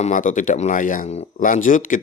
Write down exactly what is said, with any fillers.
atau tidak melayang. Lanjut kita